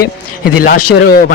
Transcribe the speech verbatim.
ఇది last year